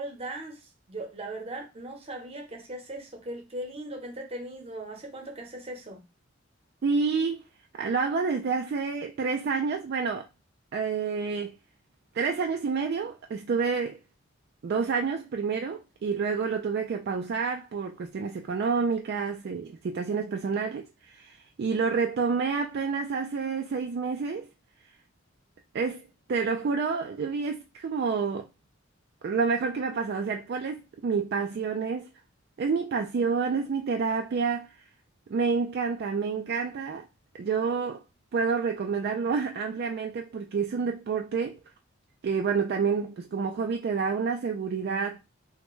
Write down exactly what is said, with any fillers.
pole dance, yo la verdad no sabía que hacías eso. Qué, qué lindo, qué entretenido. ¿Hace cuánto que haces eso? Sí, ah, lo hago desde hace tres años. Bueno, eh, tres años y medio. Estuve dos años primero y luego lo tuve que pausar por cuestiones económicas, eh, situaciones personales. Y lo retomé apenas hace seis meses. Es, te lo juro, Yubi, es como lo mejor que me ha pasado. O sea, el pole es mi pasión, es, es mi pasión, es mi terapia. Me encanta, me encanta. Yo puedo recomendarlo ampliamente porque es un deporte que, bueno, también pues como hobby te da una seguridad